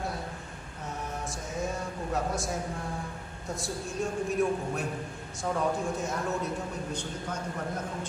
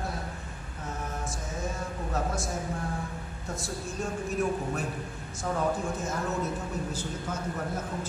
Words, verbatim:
à, sẽ cố gắng là xem à, thật sự kỹ lưỡng cái video của mình. Sau đó thì có thể alo đến cho mình với số điện thoại tư vấn là không